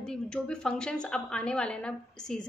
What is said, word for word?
जो भी फंक्शंस अब आने वाले हैं ना सीजन